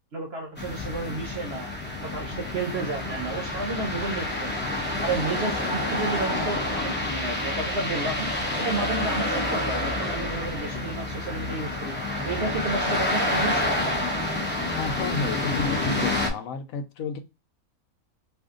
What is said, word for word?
যখন কারোর সাথে সেভাবে মিশে না বা কারোর সাথে খেলতে যায় না, ও সারাদিন মোবাইল দেখছে। আর নিজের থেকে যে কথাটা বললাম এটা মাঝে মাঝে আমার সব কথা বেশি দিন সোশ্যাল মিডিয়া ইউজ করি, এটা থেকে আমার ক্ষেত্রেও